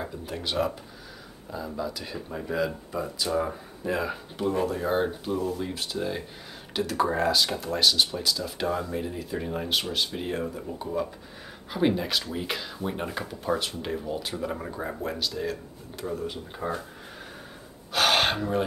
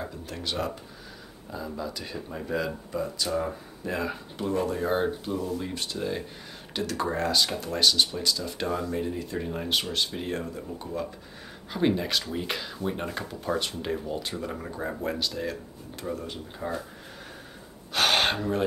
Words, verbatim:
wrapping things up. I'm about to hit my bed, but uh, yeah, blew all the yard, blew all the leaves today. Did the grass, got the license plate stuff done, made an E thirty-nine source video that will go up probably next week. I'm waiting on a couple parts from Dave Walter that I'm going to grab Wednesday and, and throw those in the car. I'm really